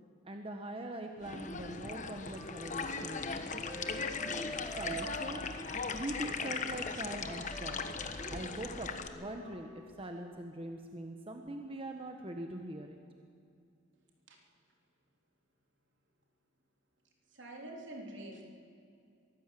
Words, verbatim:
And the higher I climb, the more complex the reading felt like time and stop. I woke up wondering if silence in dreams means something we are not ready to hear it. Silence in dreams.